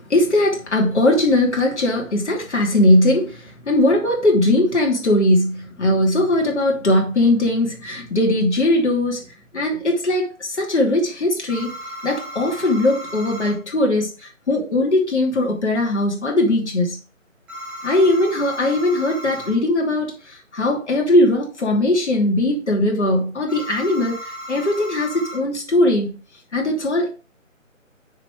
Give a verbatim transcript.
Is that Aboriginal culture, is that fascinating? And what about the Dreamtime stories? I also heard about dot paintings, didgeridoos, and it's like such a rich history that often looked over by tourists who only came for opera house or the beaches. I even heard, I even heard that reading about how every rock formation, be it the river or the animal, everything has its own story, and it's all